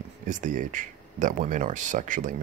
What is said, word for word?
is the age that women are sexually